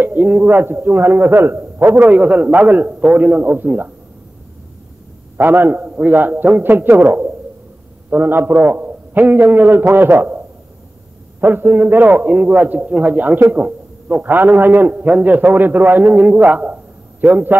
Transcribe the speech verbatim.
인구가 집중하는 것을 법으로 이것을 막을 도리는 없습니다. 다만 우리가 정책적으로 또는 앞으로 행정력을 통해서 될 수 있는 대로 인구가 집중하지 않게끔, 또 가능하면 현재 서울에 들어와 있는 인구가 점차